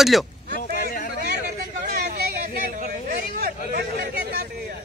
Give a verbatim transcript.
लो।